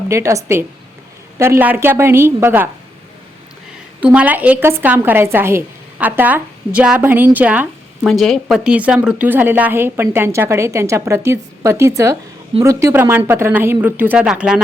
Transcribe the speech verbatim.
Update असते। तर लाडक्या बहिणी बघा, तुम्हाला एकच काम करायचं आहे। आता ज्या बहिणींच्या म्हणजे पतीचा मृत्यू झालेला आहे पण त्यांच्याकडे त्यांच्या प्रति पतीचं मृत्यू प्रमाणपत्र नाही, मृत्यूचा दाखला नाही,